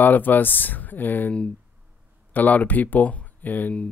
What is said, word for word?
a lot of us and a lot of people, and